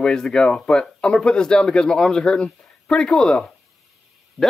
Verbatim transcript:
ways to go. But I'm gonna put this down because my arms are hurting. Pretty cool though.